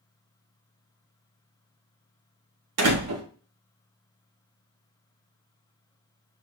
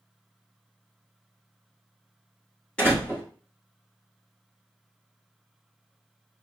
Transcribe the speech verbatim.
(no speech)